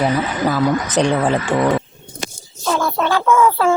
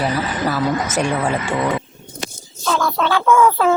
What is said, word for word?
நாமும் செல்வ வளத்தோடு